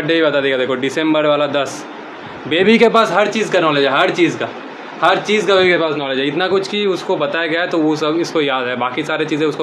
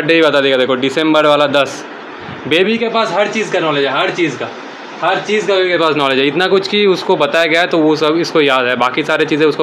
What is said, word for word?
Birthday ही बता देगा। देखो दिसंबर वाला दस। बेबी के पास हर चीज़ का नॉलेज है, हर चीज़ का हर चीज़ का बेबी के पास नॉलेज है। इतना कुछ कि उसको बताया गया है तो वो सब इसको याद है, बाकी सारी चीज़ें उसको